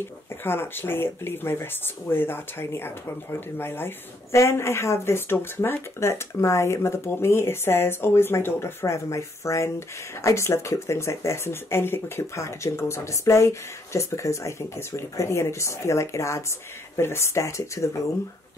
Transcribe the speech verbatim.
I can't actually believe my wrists were that tiny at one point in my life. Then I have this daughter mug that my mother bought me. It says, always my daughter, forever my friend. I just love cute things like this, and anything with cute packaging goes on display just because I think it's really pretty and I just feel like it adds a bit of aesthetic to the room.